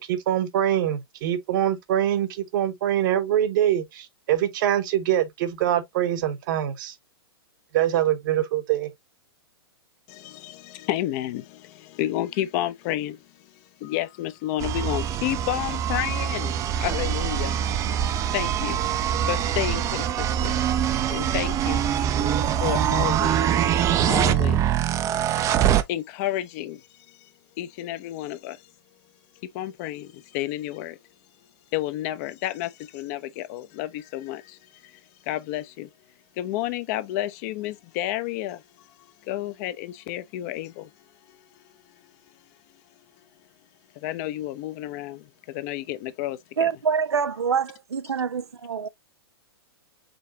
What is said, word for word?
Keep on praying. Keep on praying. Keep on praying every day. Every chance you get, give God praise and thanks. You guys have a beautiful day. Amen. We're going to keep on praying. Yes, Miss Lorna, we're going to keep on praying. Hallelujah. Thank you for staying consistent. And thank you for encouraging each and every one of us. Keep on praying and staying in your word. It will never, that message will never get old. Love you so much. God bless you. Good morning. God bless you, Miss Daria. Go ahead and share if you are able. Because I know you are moving around. Because I know you're getting the girls together. Good morning. God bless each and every single one.